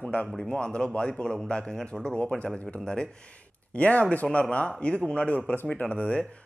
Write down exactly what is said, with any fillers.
உண்டாக்க முடியுமோ அந்தளவு பாதிப்புகளை உண்டாக்குங்கன்னு சொல்லிட்டு ஒரு ஓப்பன் சேலஞ்ச் விட்டுருந்தார். ஏன் அப்படி சொன்னார்னா, இதுக்கு முன்னாடி ஒரு ப்ரெஸ் மீட் நடந்தது.